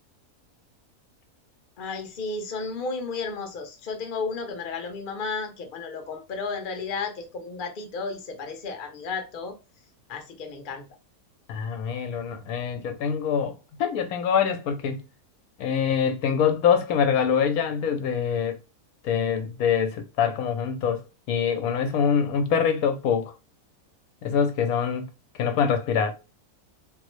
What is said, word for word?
Ay, sí, son muy, muy hermosos. Yo tengo uno que me regaló mi mamá, que bueno, lo compró en realidad, que es como un gatito y se parece a mi gato, así que me encanta. Ah, Melo, no, eh, yo tengo, yo tengo varios porque eh, tengo dos que me regaló ella antes de, de, de estar como juntos. Y uno es un, un perrito pug, esos que son, que no pueden respirar.